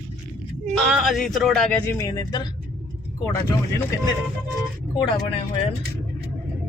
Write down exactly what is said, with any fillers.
ਆ ਅਜੀਤ ਰੋਡ ਆ ਗਿਆ ਜੀ ਮੇਨ ਇੱਧਰ, ਘੋੜਾ ਚੌਂਕ ਜਿਹਨੂੰ ਕਹਿੰਦੇ ਨੇ, ਘੋੜਾ ਬਣਿਆ ਹੋਇਆ ਨਾ।